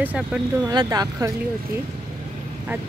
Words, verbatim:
आपण तुम्हाला दाखवली होती.